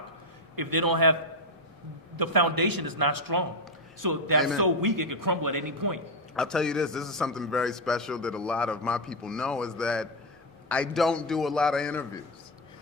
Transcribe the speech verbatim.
if they don't have, the foundation is not strong. So that's Amen. So weak it could crumble at any point. I'll tell you this, this is something very special that a lot of my people know, is that I don't do a lot of interviews.